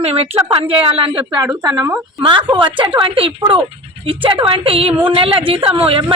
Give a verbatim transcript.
మేము ఎట్లా పని చేయాలని చెప్పి అడుగుతున్నాము. మాకు వచ్చేటువంటి ఇప్పుడు ఇచ్చేటువంటి ఈ మూడు నెలల జీతము